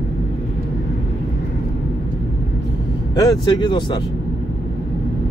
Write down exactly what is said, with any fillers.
Evet sevgili dostlar.